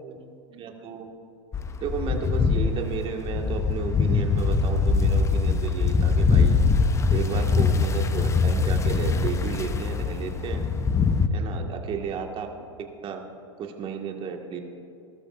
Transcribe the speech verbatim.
मैं तो देखो मैं तो बस यही था मेरे मैं तो अपने ओपिनियन में बताऊँ तो मेरा ओपिनियन तो यही था कि भाई एक बार को मतलब थोड़ा टाइम जाके देख ही लेते हैं रह लेते हैं है ना अकेले आता दिखता कुछ महीने तो एटलीस्ट